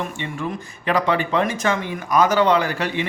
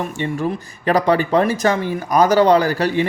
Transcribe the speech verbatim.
என்றும் எடப்பாடி பழனிசாமியின் ஆதரவாளர்கள் இணை